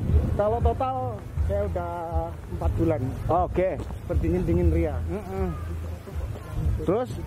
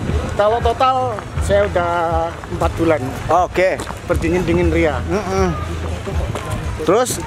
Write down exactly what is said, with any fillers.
Kalau total saya udah empat bulan. Oke. Okay. Berdingin-dingin ria. Mm -mm. Terus